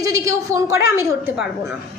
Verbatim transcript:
যদি কেউ ফোন করে আমি ধরতে পারবো না।